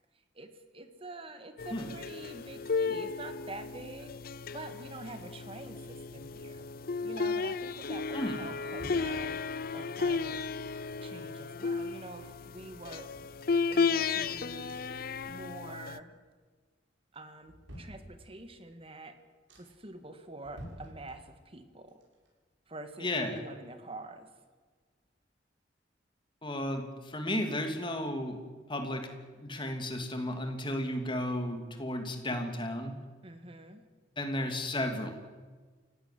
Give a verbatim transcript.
It's it's a it's a pretty big city. It's not that big, but we don't have a train system here. You know, and I think that that would help cut down on climate change as well. You know, if we were able to use more um, transportation that was suitable for a mass of people versus Yeah. people in their cars. Well, for me, there's no public train system until you go towards downtown, Mm-hmm. and there's several.